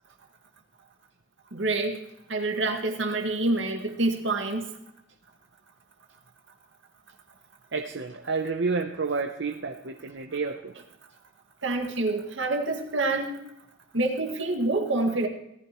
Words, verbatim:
Great. I will draft a summary email with these points. Excellent. I'll review and provide feedback within a day or two. Thank you. Having this plan make me feel more confident.